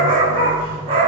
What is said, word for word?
(no speech)